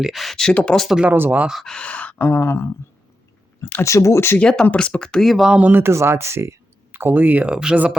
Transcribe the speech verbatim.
чи то просто для розваг, чи, чи є там перспектива монетизації, коли вже